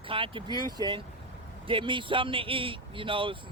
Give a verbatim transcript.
contribution. Get me something to eat. You know,